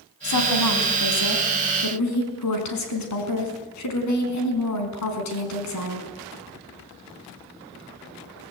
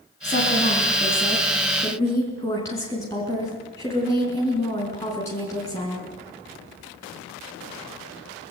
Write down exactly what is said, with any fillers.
Suffer not, they said, that we, who are Tuscans by birth, should remain any more in poverty and exile.